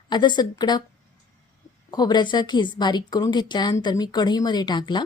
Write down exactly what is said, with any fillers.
आता सगळा खोबऱ्याचा खीस बारीक करून घेतल्यानंतर मी कढईमध्ये टाकला